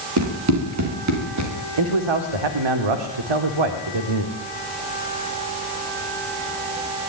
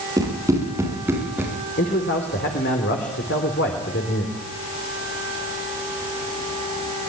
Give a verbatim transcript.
Into his house, the happy man rushed to tell his wife the good news.